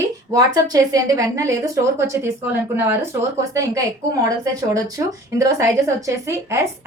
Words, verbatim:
WhatsApp చేసేయండి వెంటనే. లేదు స్టోర్కి వచ్చి తీసుకోవాలనుకున్న వారు స్టోర్కి వస్తే ఇంకా ఎక్కువ మోడల్సే చూడొచ్చు. ఇందులో సైజెస్ వచ్చేసి ఎస్